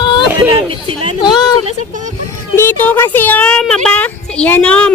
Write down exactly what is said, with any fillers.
Malapit sila. Nandito oh. sila sa papa. Dito kasi, oh, maba. Yan, oh.